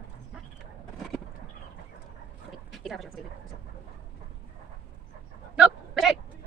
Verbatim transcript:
Go, Michelle.